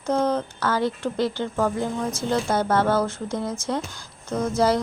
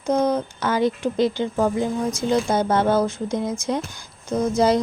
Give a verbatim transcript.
তো আর একটু পেটের প্রবলেম হয়েছিল, তাই বাবা ওষুধ এনেছে। তো যাই